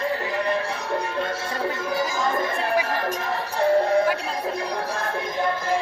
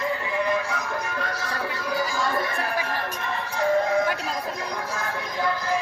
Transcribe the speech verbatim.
पाठीमागं